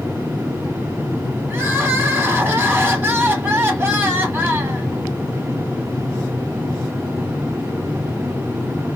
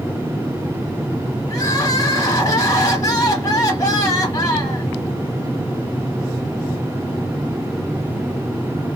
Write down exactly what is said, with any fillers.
(no speech)